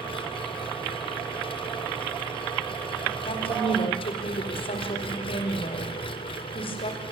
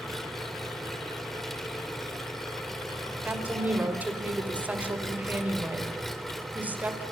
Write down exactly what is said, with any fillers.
Company loss would be the result of impairment loss. This